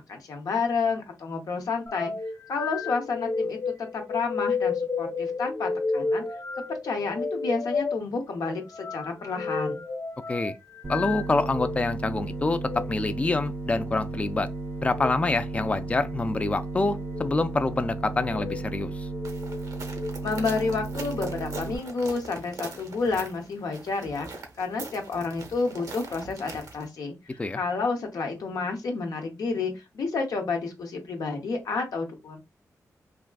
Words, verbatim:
makan siang bareng, atau ngobrol santai. Kalau suasana tim itu tetap ramah dan suportif tanpa tekanan, kepercayaan itu biasanya tumbuh kembali secara perlahan. Oke, lalu kalau anggota yang canggung itu tetap milih diam dan kurang terlibat, berapa lama ya yang wajar memberi waktu sebelum perlu pendekatan yang lebih serius? Memberi waktu beberapa minggu sampai satu bulan masih wajar ya, karena setiap orang itu butuh proses adaptasi. Gitu ya. Kalau setelah itu masih menarik diri, bisa coba diskusi pribadi atau dukungan